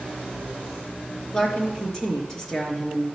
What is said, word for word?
Larkin continued to stare on him in